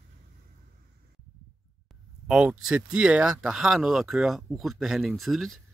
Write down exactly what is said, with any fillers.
Og til de af jer, der har noget at køre ukrudtsbehandlingen tidligt,